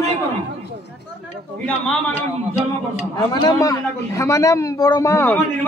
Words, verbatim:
জন্ম করছেন মানে বড় মা